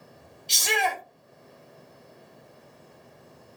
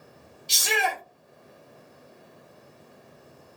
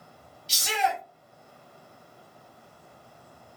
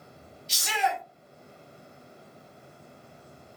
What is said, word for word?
Shit!